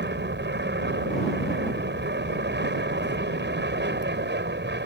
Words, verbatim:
(no speech)